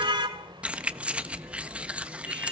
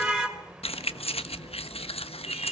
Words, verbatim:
(no speech)